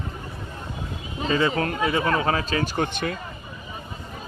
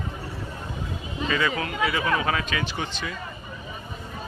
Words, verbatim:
এই দেখুন এই দেখুন ওখানে চেঞ্জ করছে।